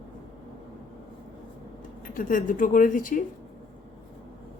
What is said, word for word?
একটাতে দুটো করে দিচ্ছি।